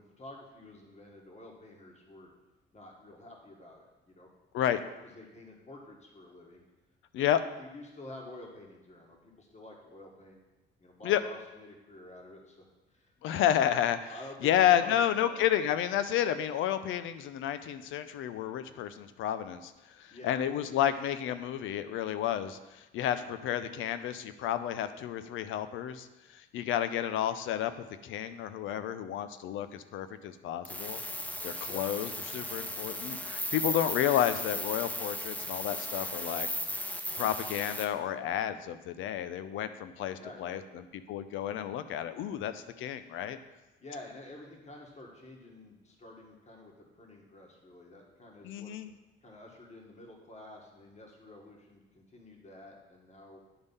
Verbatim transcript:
Photography was invented, oil painters were not real happy about it, you know, Right. because they painted portraits for a living. Yep. You do still have oil paintings around. People still like to oil paint. You know, Bob Yep. Ross made a career out of it, so I don't think Yeah, anything no, no kidding. I mean, that's it. I mean, oil paintings in the nineteenth century were a rich person's provenance. Yeah, And it was like making a movie. It really was. You have to prepare the canvas. You probably have two or three helpers. You got to get it all set up with the king or whoever who wants to look as perfect as possible. Their clothes are super important. People don't realize that royal portraits and all that stuff are like propaganda or ads of the day. They went from place to yeah, place, and then people would go in and look at it. Ooh, that's the king, right? yeah, and everything kind of started changing, starting kind of with the printing press, really. That kind of is what hmm kind of ushered in the middle class, and the Industrial Revolution continued that, and now